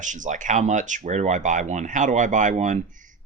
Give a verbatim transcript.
questions like how much, where do I buy one, how do I buy one?